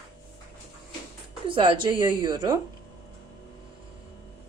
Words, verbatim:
Güzelce yayıyorum.